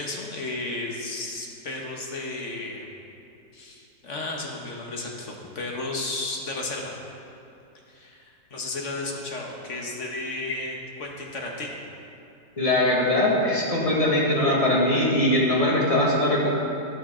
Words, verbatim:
Eso es perros de... Ah, se me olvidó el nombre exacto. Perros de reserva. No sé si lo has escuchado, que es de Quentin Tarantino. La verdad es completamente nueva para mí y el nombre me estaba haciendo